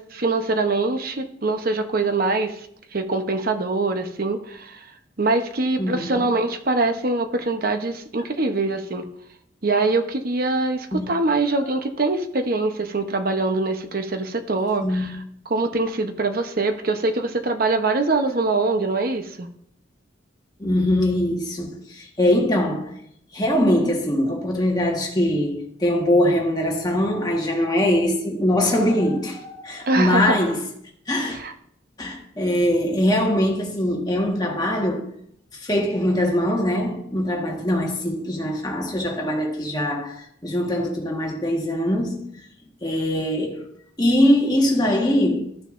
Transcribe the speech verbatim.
financeiramente não seja a coisa mais recompensadora, assim, mas que uhum. profissionalmente parecem oportunidades incríveis, assim. E aí eu queria escutar mais de alguém que tem experiência, assim, trabalhando nesse terceiro setor, uhum. como tem sido para você, porque eu sei que você trabalha há vários anos numa O N G, não é isso? Uhum, isso. É, então, realmente, assim, oportunidades que tenham boa remuneração, aí já não é esse o nosso ambiente. Mas, é, realmente, assim, é um trabalho feito por muitas mãos, né? Um trabalho que não é simples, não é fácil. Eu já trabalho aqui já juntando tudo há mais de dez anos. É, e isso daí